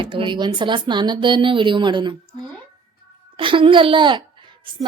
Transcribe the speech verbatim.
ತೊಳಿ ಒಂದ್ಸಲ ಸ್ನಾನದನ್ನ ವಿಡಿಯೋ ಮಾಡೋಣ ಹಂಗಲ್ಲ